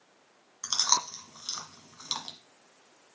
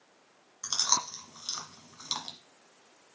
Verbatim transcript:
(no speech)